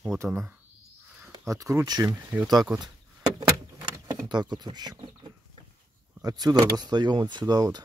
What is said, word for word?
Вот она. Откручиваем и вот так вот. Вот так вот, в общем. Отсюда достаем вот сюда вот.